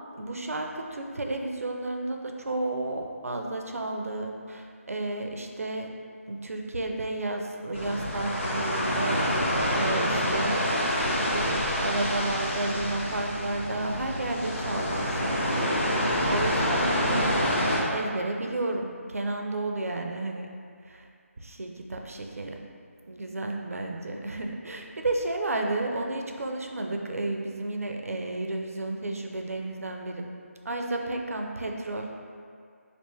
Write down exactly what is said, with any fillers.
bu şarkı Türk televizyonlarında da çok fazla çaldı. Ee, işte Türkiye'de yaz yaz tatillerinde, arabalarda, luna parklarda her yerde çalmışlar. O yüzden ezbere biliyorum. Kenan Doğulu yani. Hani şey, kitap şekeri. Güzel bence. Bir de şey vardı, onu hiç konuşmadık. Ee, bizim yine e, Eurovision tecrübelerimizden biri. Ajda Pekkan, Petrol.